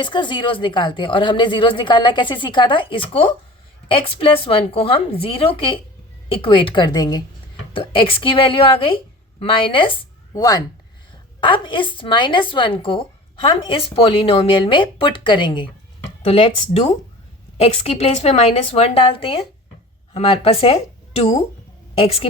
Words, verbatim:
इसका जीरोस निकालते हैं। और हमने जीरोस निकालना कैसे सीखा था, इसको x प्लस वन को हम ज़ीरो के इक्वेट कर देंगे, तो x की वैल्यू आ गई माइनस वन। अब इस माइनस वन को हम इस पॉलिनोमियल में पुट करेंगे, तो लेट्स डू। x की प्लेस में माइनस वन डालते हैं, हमारे पास है टू, x की